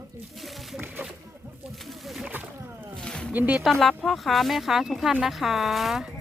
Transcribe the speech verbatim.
ยินดีต้อนรับพ่อค้าแม่ค้าทุกท่านนะคะ